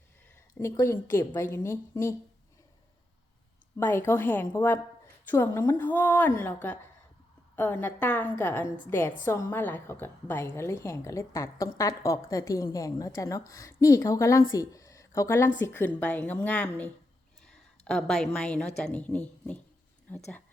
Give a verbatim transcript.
นี่ก็ยังเก็บไว้อยู่นี่นี่ใบเขาแห้งเพราะว่าช่วงนั้นมันร้อนแล้วก็เออหน้าต่างกับอันแดดส่องมาหลายเขาก็ใบก็เลยแห้งก็เลยตัดต้องตัดออกแต่ทีแห้งเนาะจ้ะเนาะนี่เขากำลังสิเขากำลังสิขึ้นใบงามๆนี่เออใบใหม่เนาะจ้ะนี่นี่นี่เนาะจ้ะ